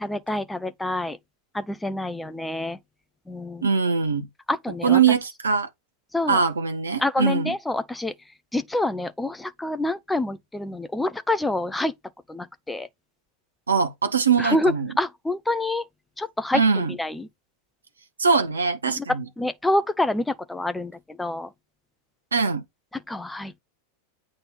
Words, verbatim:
食べたい食べたい。外せないよね。うん。うん。あとね、お好み焼き私、か。そう、ああ、ごめんね。あ、ごうめんね。ん。そう、私、実はね、大阪何回も行ってるのに、大阪城入ったことなくて。あ、私もないかも。あ、本当にちょっとう入ってみん。ない？そうね、なん確かかに。ね、遠くから見たことはあるんだけど、うん。中は入っ